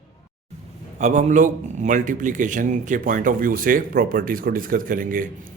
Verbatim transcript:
अब हम लोग मल्टीप्लिकेशन के पॉइंट ऑफ व्यू से प्रॉपर्टीज़ को डिस्कस करेंगे।